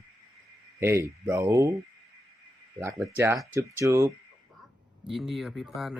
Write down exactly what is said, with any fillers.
Hey bro รักนะจ๊ะจุ๊บจุ๊บยินดีกับพี่ป้าน